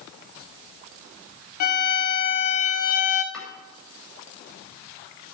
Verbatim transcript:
(no speech)